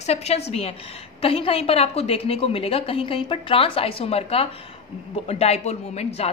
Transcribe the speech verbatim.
Exceptions भी हैं। कहीं कहीं पर आपको देखने को मिलेगा, कहीं कहीं पर ट्रांस आइसोमर का डाइपोल मोमेंट ज्यादा